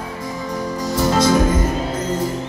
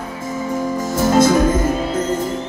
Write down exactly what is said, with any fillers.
(no speech)